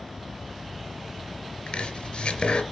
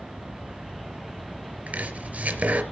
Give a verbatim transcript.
(no speech)